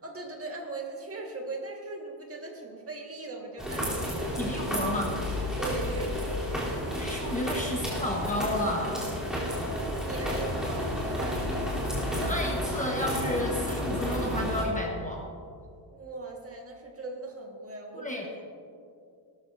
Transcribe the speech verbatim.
哦，对对对，按摩一次确实贵，但是你不觉得挺费力的吗？就你平衡嘛。我觉得时薪好高啊！按一次要是四十分钟的话，就要一百多。哇塞，那是真的很贵啊！我这对，种